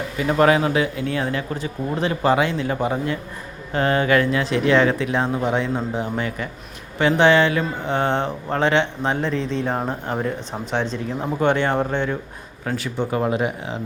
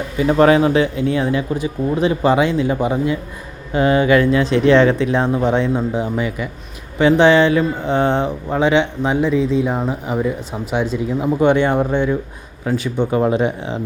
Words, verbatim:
പിന്നെ പറയുന്നുണ്ട് ഇനി അതിനെക്കുറിച്ച് കൂടുതൽ പറയുന്നില്ല, പറഞ്ഞ് കഴിഞ്ഞാൽ ശരിയാകത്തില്ല എന്ന് പറയുന്നുണ്ട് അമ്മയൊക്കെ. അപ്പോൾ എന്തായാലും വളരെ നല്ല രീതിയിലാണ് അവർ സംസാരിച്ചിരിക്കുന്നത്. നമുക്കും അറിയാം അവരുടെ ഒരു ഫ്രണ്ട്ഷിപ്പൊക്കെ വളരെ